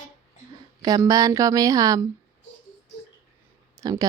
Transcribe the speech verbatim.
การบ้านก็ไม่ทำทำกับ